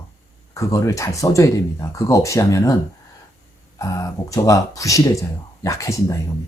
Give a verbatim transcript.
그거를 잘 써줘야 됩니다. 그거 없이 하면은 아, 목조가 부실해져요. 약해진다 이겁니다.